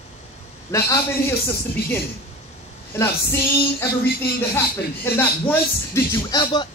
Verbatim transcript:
Now, I've been here since the beginning, and I've seen everything that happened, and not once did you ever